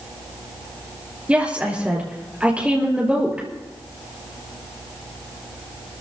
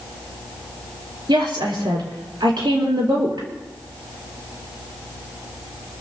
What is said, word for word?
"Yes," I said, "I came in the boat."